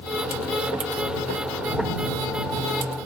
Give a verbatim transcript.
(no speech)